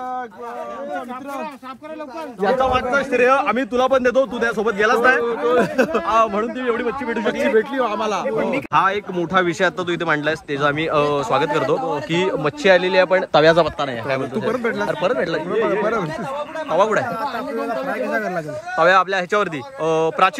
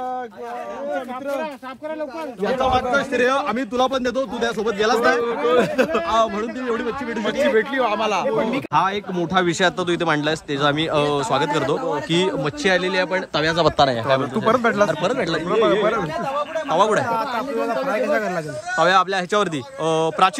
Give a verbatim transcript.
याचा वाटतं श्रेय आम्ही तुला पण देतो, तू त्यासोबत गेलाच नाही म्हणून ती एवढी मच्छी भेटू शकली भेटली आम्हाला. हा एक मोठा विषय आता तू इथे मांडलास, त्याचं आम्ही स्वागत करतो की मच्छी आलेली आहे पण तव्याचा पत्ता नाही. परत भेटला परत भेटला तवा कुठे आहे? तव्या आपल्या ह्याच्यावरती प्राचीन